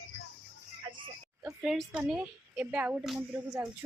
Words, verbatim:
तो फ्रेंड्स माने एबे आ गोटे मंदिर को जाऊँ